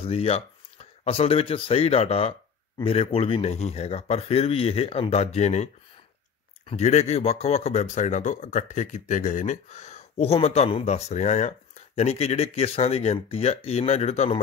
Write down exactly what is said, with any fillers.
ਦੱਸਦੀ ਆ। ਅਸਲ ਦੇ ਵਿੱਚ ਸਹੀ ਡਾਟਾ ਮੇਰੇ ਕੋਲ ਵੀ ਨਹੀਂ ਹੈਗਾ, ਪਰ ਫਿਰ ਵੀ ਇਹ ਅੰਦਾਜ਼ੇ ਨੇ ਜਿਹੜੇ ਕਿ ਵੱਖ-ਵੱਖ ਵੈਬਸਾਈਟਾਂ ਤੋਂ ਇਕੱਠੇ ਕੀਤੇ ਗਏ ਨੇ, ਉਹ ਮੈਂ ਤੁਹਾਨੂੰ ਦੱਸ ਰਿਹਾ ਹਾਂ। ਯਾਨੀ ਕਿ ਜਿਹੜੇ ਕੇਸਾਂ ਦੀ ਗਿਣਤੀ ਆ ਇਹਨਾਂ ਜਿਹੜੇ ਤੁਹਾਨੂੰ